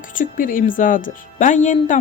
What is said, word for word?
küçük bir imzadır. Ben yeniden